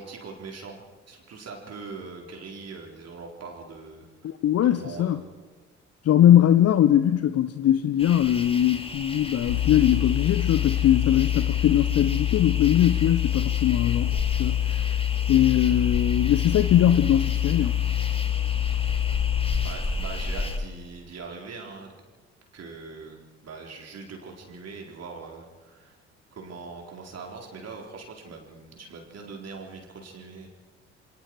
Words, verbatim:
Gentil contre méchant. Ils sont tous un peu euh, gris, euh, ils ont leur part de... Ouais, c'est ça. Genre même Ragnar au début, tu vois, quand il défile bien, euh, tu dis, bah au final il est pas obligé, tu vois, parce que ça va juste apporter de l'instabilité, donc même lui au final c'est pas forcément un genre, tu vois. Et euh, c'est ça qui est bien en fait dans cette série. Hein. Ouais, bah j'ai hâte d'y, d'y arriver, hein, que bah juste de continuer et de voir euh, comment, comment ça avance, mais là franchement tu m'as, tu m'as bien donné envie de continuer.